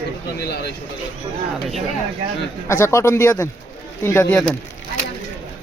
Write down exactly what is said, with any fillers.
আচ্ছা কটন দিয়ে দেন, তিনটা দিয়ে দেন।